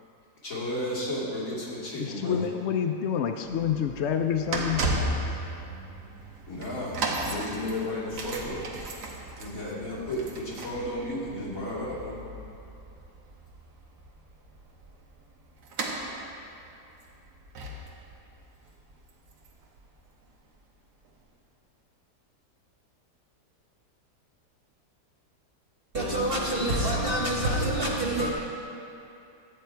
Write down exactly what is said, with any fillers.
What, what are you doing? Like swimming through traffic or something? Nah, I'm right in the front door. You gotta put, put your phone on mute and just vibe out.